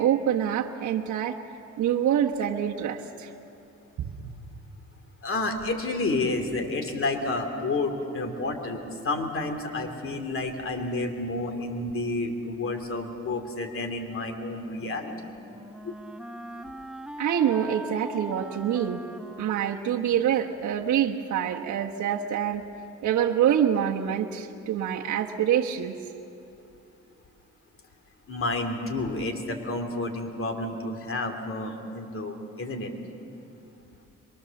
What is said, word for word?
open up entire new worlds and interests. Uh, it really is. It's like a port, a portal. Sometimes I feel like I live more in the worlds of books than in my own reality. I know exactly what you mean. My to be re- uh, read file is just an ever growing monument to my aspirations. Mine too. It's a comforting problem to have, uh, though, isn't it?